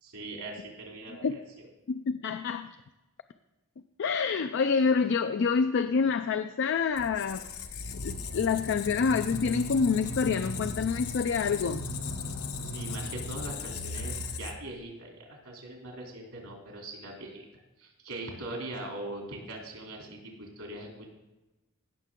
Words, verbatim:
Sí, así termina la canción. Oye, pero yo, yo he visto que en la salsa las canciones a veces tienen como una historia, nos cuentan una historia de algo. Y más que todas las canciones ya viejitas, ya las canciones más recientes no, pero sí las viejitas. ¿Qué historia o qué canción así tipo historia has escuchado?